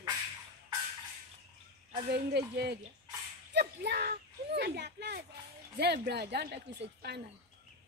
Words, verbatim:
Avenge jeria. Zebra. Zebra. Zebra. Don't take this final.